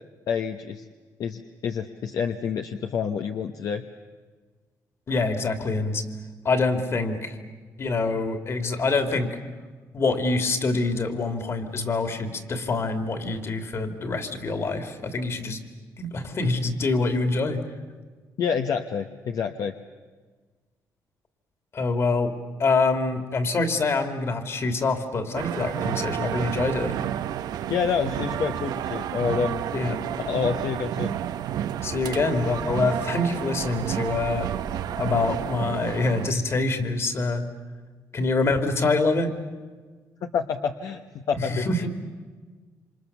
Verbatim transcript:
age is is is a, is anything that should define what you want to do. Yeah, exactly. And I don't think, you know, ex- I don't think what you studied at one point as well should define what you do for the rest of your life. I think you should just, I think you should just do what you enjoy. Yeah, exactly, exactly. Oh, well, um, I'm sorry to say I'm going to have to shoot off, but thank you for that conversation. I really enjoyed it. Yeah, no, it was, it was great talking to you. I'll, um, yeah. I'll, I'll see you again soon. See you again. Well, uh, thank you for listening to uh, about my uh, dissertation. It was, uh, can you remember the title of it? No.